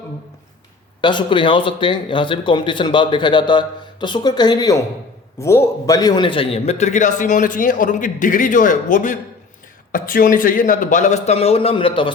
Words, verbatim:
या शुक्र यहाँ हो सकते हैं, यहाँ से भी कॉम्पिटिशन भाव देखा जाता है। तो शुक्र कहीं भी हो वो बली होने चाहिए, मित्र की राशि में होने चाहिए और उनकी डिग्री जो है वो भी अच्छी होनी चाहिए, ना तो बाल अवस्था में हो ना मृत अवस्था